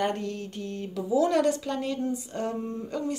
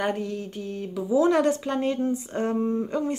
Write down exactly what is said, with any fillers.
Da die, die Bewohner des Planeten ähm, irgendwie